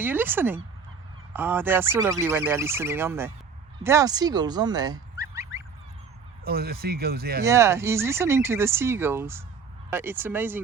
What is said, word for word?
Are you listening? Oh, they are so lovely when they are listening, aren't they? There are seagulls, aren't there? Oh, the seagulls, yeah. Yeah, he's listening to the seagulls. Uh, it's amazing.